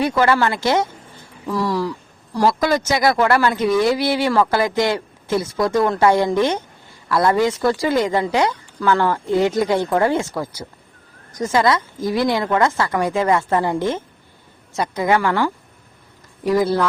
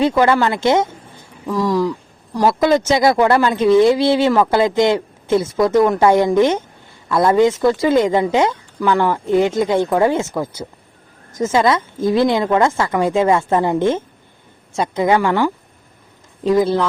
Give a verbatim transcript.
ఇవి కూడా మనకి మొక్కలు వచ్చాక కూడా మనకి ఏవి ఏవి మొక్కలు అయితే తెలిసిపోతూ ఉంటాయండి. అలా వేసుకోవచ్చు, లేదంటే మనం ఏట్లకి అవి కూడా వేసుకోవచ్చు. చూసారా, ఇవి నేను కూడా సగం అయితే వేస్తానండి. చక్కగా మనం ఇవి